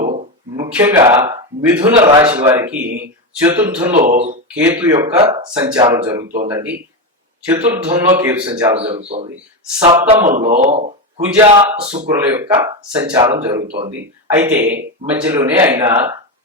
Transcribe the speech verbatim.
ముఖ్యంగా మిథున రాశి వారికి చతుర్థంలో కేతు యొక్క సంచారం జరుగుతోందండి. చతుర్థంలో కేతు సంచారం జరుగుతోంది. సప్తమంలో కుజ శుక్రుల యొక్క సంచారం జరుగుతోంది. అయితే మధ్యలోనే ఆయన